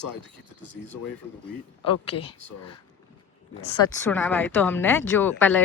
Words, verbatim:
to keep the disease away from the wheat. Okay. So yeah. सच सुना भाई तो हमने जो पहले